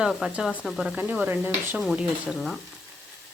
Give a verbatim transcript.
பச்சை வாசனை போகிறக்காண்டி ஒரு ரெண்டு நிமிஷம் மூடி வச்சிடலாம்.